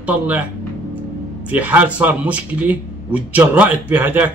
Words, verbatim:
طلع في حال صار مشكله وتجرأت بهداك